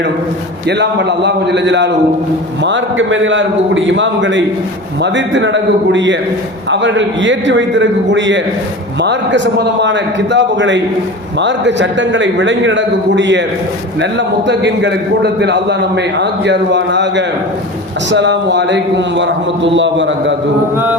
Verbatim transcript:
எல்லாம் வல்ல அல்லாஹ் ஜல்ல ஜலாலுஹு மார்க்க மேதைகளாக இருக்கக்கூடிய இமாம்களை மதித்து நடக்கக்கூடிய, அவர்கள் ஏற்றி வைத்திருக்கக்கூடிய மார்க்க சம்பந்தமான கிதாபுகளை, மார்க்க சட்டங்களை விளங்கி நடக்கக்கூடிய நல்ல முத்தகீன்களின் கூட்டத்தில் அல்லாஹ் நம்மை ஆக்கி அருள்வானாக. அஸ்ஸலாமு அலைக்கும் வரஹ்மத்துல்லாஹி வபரகாத்துஹு.